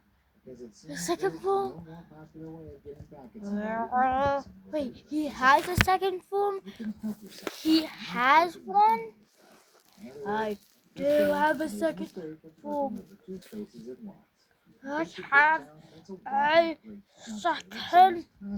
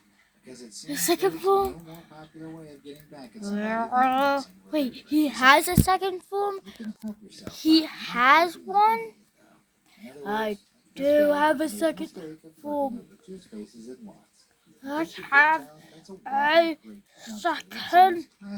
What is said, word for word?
Because it seems second form. No more popular way of getting back at uh, wait, he has a second form? He has one? I do have a second form. I have a second